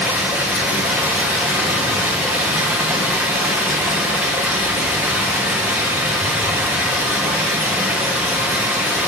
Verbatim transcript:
(no speech)